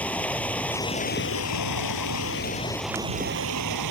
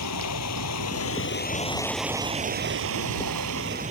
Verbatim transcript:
(no speech)